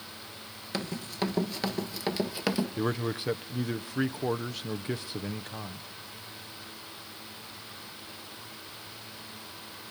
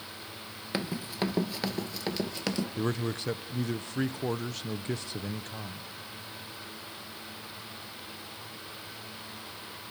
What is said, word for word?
They were to accept neither free quarters nor gifts of any kind.